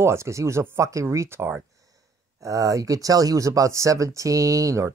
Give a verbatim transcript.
thoughts because he was a fucking retard. Uh, you could tell he was about seventeen or